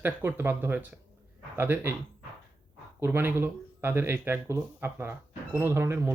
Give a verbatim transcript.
ত্যাগ করতে বাধ্য হয়েছে, তাদের এই কুরবানিগুলো, তাদের এই ত্যাগগুলো আপনারা কোনো ধরনের